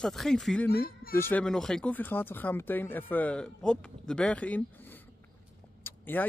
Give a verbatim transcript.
Er staat geen file nu, dus we hebben nog geen koffie gehad. We gaan meteen even hop de bergen in. Ja.